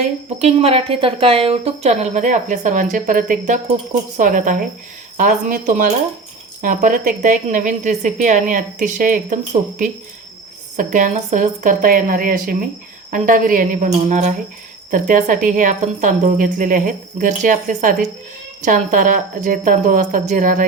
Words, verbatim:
Cooking Marathi तडका या YouTube चॅनलमध्ये आपल्या सर्वांचे परत एकदा खूप खूप स्वागत आहे। आज मी तुम्हाला परत एकदा एक नवीन रेसिपी आणि अतिशय एकदम सोपी सगळ्यांना सहज करता येणारी अशी मी अंडा बिर्याणी बनवणार आहे। तर त्यासाठी हे आपण तांदूळ घेतलेले आहेत, घरचे आपले साधे छान तारा जे तांदूळ असतात, जिरा राईस